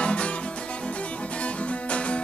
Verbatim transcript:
(no speech)